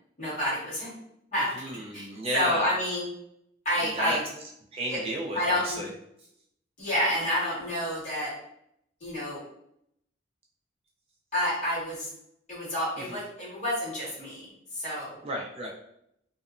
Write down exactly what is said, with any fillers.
nobody was happy. Mm, So, yeah. I mean, I I That's pain to it deal I with, don't honestly. yeah, and I don't know that, you know, I I was it was all it was Mhm. it wasn't just me. So Right, right.